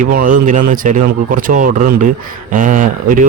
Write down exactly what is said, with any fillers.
പോണത് എന്തിനാന്ന് വെച്ചാൽ നമുക്ക് കുറച്ച് ഓർഡർ ഉണ്ട്. ഒരു